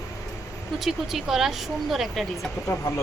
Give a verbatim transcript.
কুচি কুচি করা সুন্দর একটা ডিজাইন। কতটা ভালো